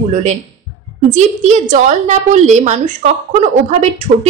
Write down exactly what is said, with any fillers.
কুলোলেন। জিভ দিয়ে জল না পড়লে মানুষ কখনো ওভাবে ঠোঁটে